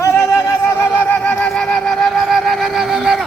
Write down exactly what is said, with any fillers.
(no speech)